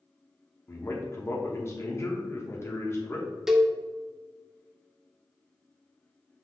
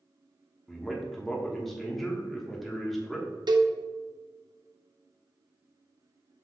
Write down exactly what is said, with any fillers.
We might come up against danger if my theory is correct.